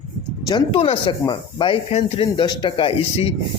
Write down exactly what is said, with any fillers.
જંતુનાશકમાં બાયફેન્થ્રીન દસ ટકા ઈસી,